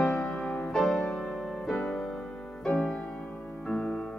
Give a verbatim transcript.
(no speech)